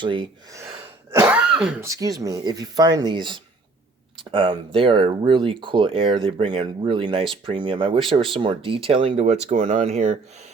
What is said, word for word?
actually, excuse me, if you find these, um, they are a really cool air. They bring in really nice premium. I wish there was some more detailing to what's going on here.